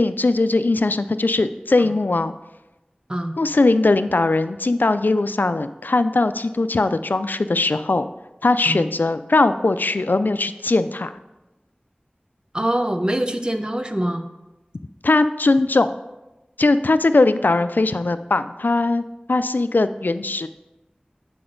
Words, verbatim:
最最最印象深刻就是这一幕哦。啊，穆斯林的领导人进到耶路撒冷，看到基督教的装饰的时候，他选择绕过去，而没有去见他。哦，没有去见他，为什么？他尊重，就他这个领导人非常的棒，他他是一个原始